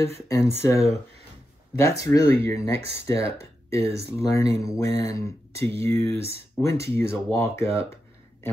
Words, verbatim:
And so that's really your next step, is learning when to use, when to use a walk up